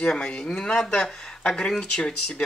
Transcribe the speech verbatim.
Друзья мои, не надо ограничивать себя.